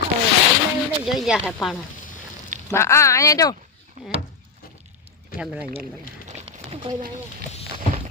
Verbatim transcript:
જોઈ જાય પાણા હા અહીંયા જો જમરા જમરા કોઈ